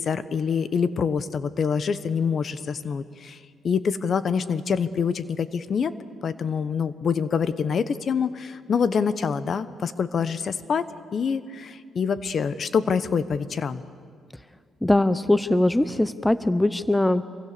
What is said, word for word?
или, или просто вот ты ложишься, не можешь заснуть. И ты сказала, конечно, вечерних привычек никаких нет, поэтому, ну, будем говорить и на эту тему. Но вот для начала, да, во сколько ложишься спать и, и вообще, что происходит по вечерам? Да, слушай, ложусь я спать обычно